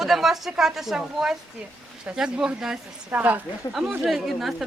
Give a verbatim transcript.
Будемо вас чекати ще в гості. Як Бог дасть. Так. А може і нас там